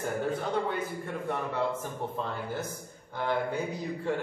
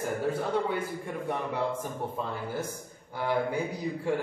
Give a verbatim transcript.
There's other ways you could have gone about simplifying this. Uh, maybe you could